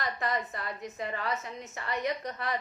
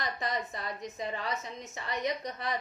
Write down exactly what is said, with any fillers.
हाथा साज सरासन सायक हाथा